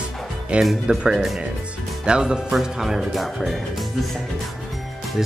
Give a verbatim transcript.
and the prayer hands. That was the first time I ever got prayer hands. This is the second time.